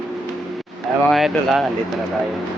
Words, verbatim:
Ay mga idol ha, nandito na tayo.